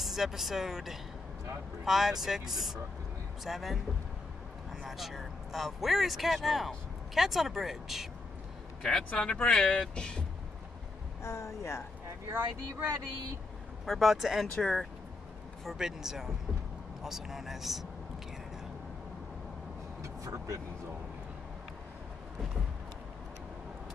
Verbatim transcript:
This is episode five, six, seven, I'm not sure, of Where is Cat Now? Cat's on a bridge. Cat's on a bridge. Uh, yeah. Have your I D ready. We're about to enter the Forbidden Zone, also known as Canada. The Forbidden Zone.